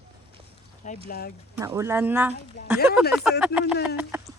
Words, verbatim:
Hi vlog. Naulan na. Yan, naisuot mo na.